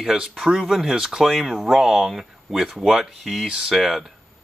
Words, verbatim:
He has proven his claim wrong with what he said.